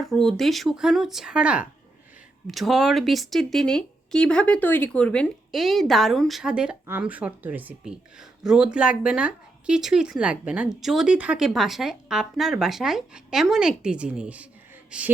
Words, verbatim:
রোদে শুকানো ছাড়া ঝড় বৃষ্টির দিনে কিভাবে তৈরি করবেন এই দারুণ স্বাদের আমসত্ত্ব রেসিপি। রোদ লাগবে না, কিছুই লাগবে না, যদি থাকে বাসায় আপনার বাসায় এমন একটি জিনিস,